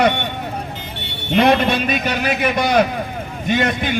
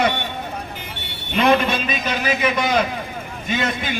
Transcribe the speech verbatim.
नोटबंदी करने के बाद जीएसटी